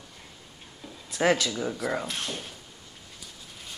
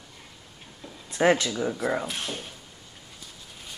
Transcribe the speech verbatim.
Such a good girl.